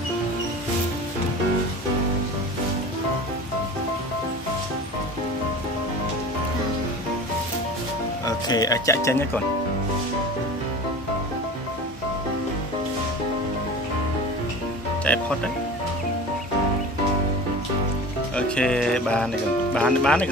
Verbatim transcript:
Ok, à, chạy chân nhé con. Chạy phốt đấy. Ok, ba này con, ba này, ba này.